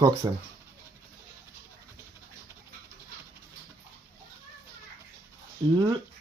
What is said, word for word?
koksem. I